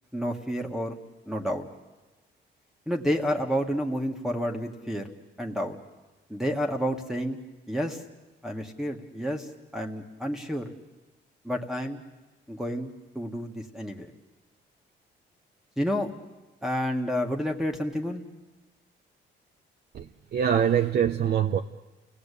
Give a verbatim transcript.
no fear or no doubt. You know, they are about, you know, moving forward with fear and doubt. They are about saying, yes, I'm scared, yes, I'm unsure, but I'm going to do this anyway. You know, and uh, would you like to add something on? Yeah, I like to add some more points.